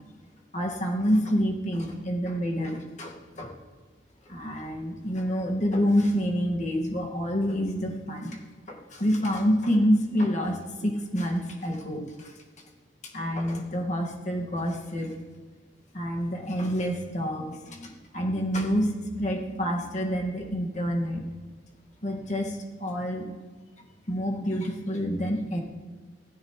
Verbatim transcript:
or someone sleeping in the middle. And you know, the room cleaning days were always the fun. We found things we lost six months ago, and the hostel gossip, and the endless talks, and the news spread faster than the internet were just all more beautiful than ever.